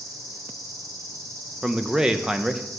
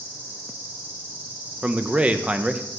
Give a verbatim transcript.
From the grave, Heinrich.